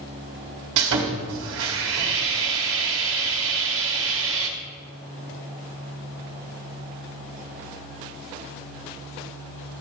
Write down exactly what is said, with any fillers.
(no speech)